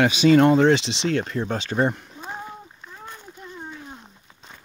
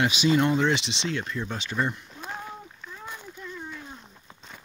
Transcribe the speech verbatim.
I've seen all there is to see up here, Buster Bear.